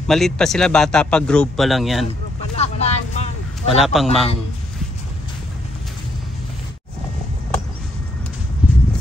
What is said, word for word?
Maliit pa sila, bata pa, grove pa lang yan. Wala pang mang.